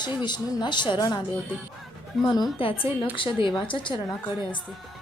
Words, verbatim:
श्री विष्णूंना शरण आले होते, म्हणून त्याचे लक्ष देवाच्या चरणाकडे असते.